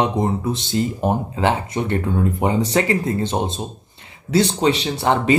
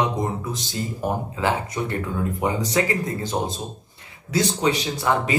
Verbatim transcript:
are going to see on the actual Get to Know four. And the second thing is also, these questions are based